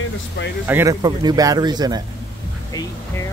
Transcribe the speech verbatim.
I'm gonna put new batteries in it. Eight